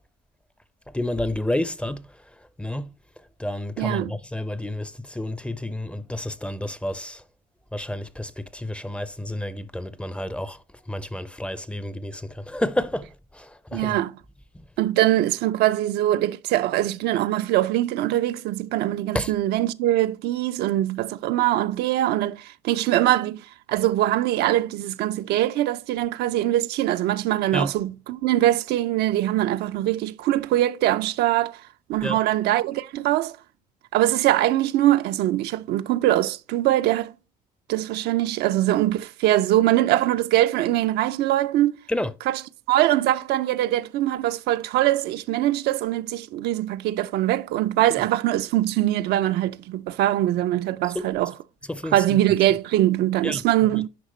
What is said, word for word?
den man dann geraced hat, ne, dann kann man Ja. auch selber die Investitionen tätigen und das ist dann das, was wahrscheinlich perspektivisch am meisten Sinn ergibt, damit man halt auch manchmal ein freies Leben genießen kann. Also, Ja. Und dann ist man quasi so, da gibt es ja auch, also ich bin dann auch mal viel auf LinkedIn unterwegs, dann sieht man immer die ganzen Venture, dies und was auch immer und der. Und dann denke ich mir immer, wie, also wo haben die alle dieses ganze Geld her, dass die dann quasi investieren? Also manche machen dann auch ja, so Green Investing, ne? Die haben dann einfach nur richtig coole Projekte am Start und ja, hauen dann da ihr Geld raus. Aber es ist ja eigentlich nur, also ich habe einen Kumpel aus Dubai, der hat das wahrscheinlich, also so ungefähr so. Man nimmt einfach nur das Geld von irgendwelchen reichen Leuten, genau. quatscht es voll und sagt dann, ja, der, der drüben hat was voll Tolles, ich manage das und nimmt sich ein Riesenpaket davon weg und weiß einfach nur, es funktioniert, weil man halt genug Erfahrung gesammelt hat, was So, halt auch so quasi wieder funktioniert. Geld bringt. Und dann Ja, ist man